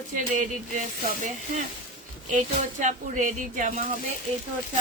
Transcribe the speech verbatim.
হচ্ছে ready dress হবে। হ্যাঁ, এটা হচ্ছে আপু রেডি জামা হবে। এটা হচ্ছে